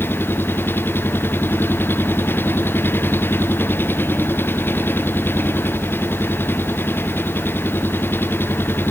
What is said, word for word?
(no speech)